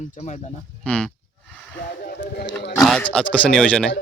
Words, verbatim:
मैदानात. आज आज कसं नियोजन आहे?